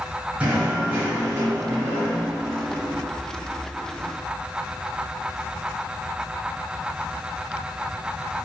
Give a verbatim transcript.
(no speech)